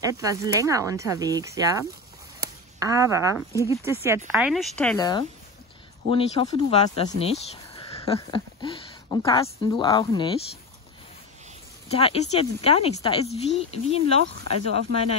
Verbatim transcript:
etwas länger unterwegs, ja. Aber hier gibt es jetzt eine Stelle, Roni, ich hoffe, du warst das nicht. Und Carsten, du auch nicht. Da ist jetzt gar nichts. Da ist wie, wie ein Loch. Also auf meiner